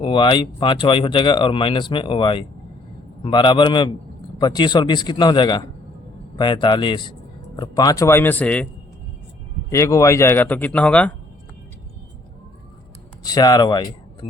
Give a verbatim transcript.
Y पाँच Y हो जाएगा और माइनस में वाई बराबर में पच्चीस और बीस कितना हो जाएगा पैंतालीस और पाँच वाई में से एक वाई जाएगा तो कितना होगा चार वाई।